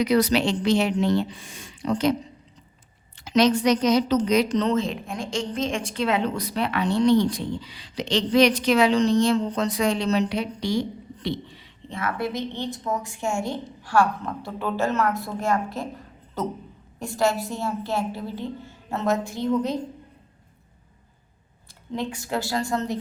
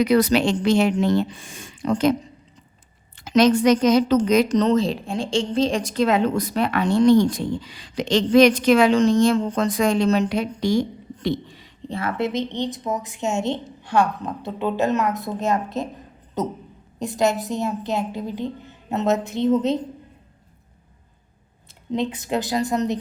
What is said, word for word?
क्योंकि उसमें एक भी हेड नहीं है। ओके, नेक्स्ट देखे है टू गेट नो हेड, यानी एक भी एच की वैल्यू उसमें आनी नहीं चाहिए। तो एक भी एच की वैल्यू नहीं है, वो कौन सा एलिमेंट है, टी टी। यहाँ पे भी each box carry half mark, तो टोटल मार्क्स हो गए आपके टू। इस टाइप से ही आपकी एक्टिविटी नंबर थ्री हो गई। नेक्स्ट क्वेश्चन हम